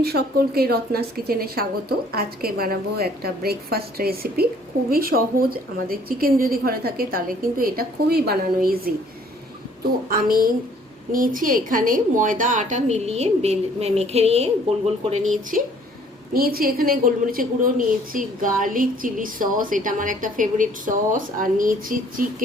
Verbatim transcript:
সকলকে রত্নাস কিচেনে স্বাগত। আজকে বানাবো একটা ব্রেকফাস্ট রেসিপি, খুবই সহজ। আমাদের চিকেন যদি ঘরে থাকে তাহলে কিন্তু এটা খুবই বানানো ইজি। তো আমি নিয়েছি এখানে ময়দা আটা মিলিয়ে মেখে নিয়ে গোল গোল করে নিয়েছি নিয়েছি এখানে গোলমরিচের গুঁড়ো, নিয়েছি গার্লিক চিলি সস, এটা আমার একটা ফেভারিট সস, আর নিয়েছি চিকেন